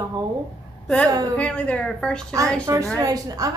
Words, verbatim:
whole. But so, apparently they're first generation, I'm first right? generation. I'm